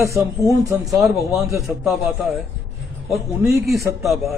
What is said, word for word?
संपूर्ण संसार भगवान से सत्ता पाता है और उन्हीं की सत्ता